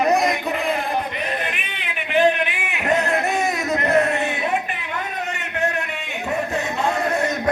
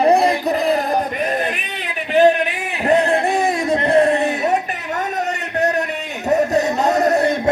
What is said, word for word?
பேரணி